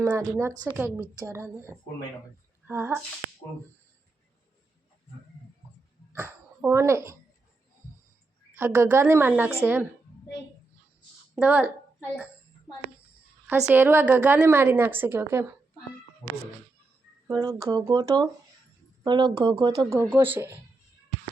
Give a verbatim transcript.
મારી નાખશે ક્યાંક બિચારાને. હા હા ઓને આ ગગાને મારી નાખશે એમ ધવલ. હા શેરુ આ ગગાને મારી નાખશે કયો કેમ. બોલો ઘોઘો તો બોલો ઘોઘો તો ઘોઘો છે.